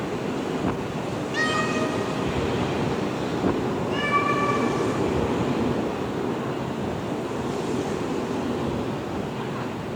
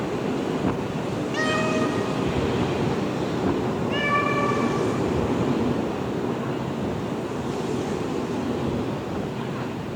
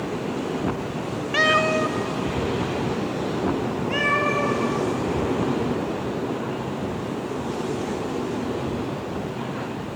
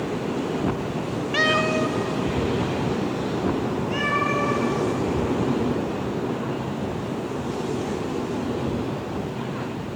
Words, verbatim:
(no speech)